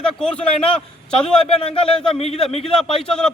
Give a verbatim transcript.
కోర్సులైనా చదువు అయిపోయినాక లేదా మిగతా మిగతా పై చదువుల